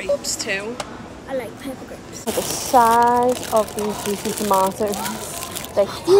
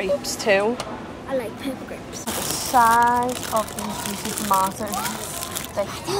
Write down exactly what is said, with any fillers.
grapes too. I like purple grapes. Look at the size of these juicy tomatoes. They're huge.